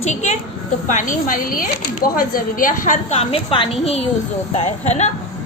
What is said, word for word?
ठीक है। तो पानी हमारे लिए बहुत ज़रूरी है, हर काम में पानी ही यूज़ होता है है ना।